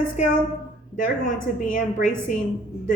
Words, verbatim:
scale, they're going to be embracing the